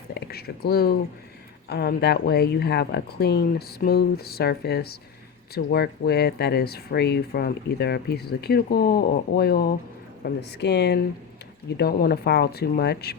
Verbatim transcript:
the extra glue. Um, that way you have a clean, smooth surface to work with that is free from either pieces of cuticle or oil from the skin. You don't want to file too much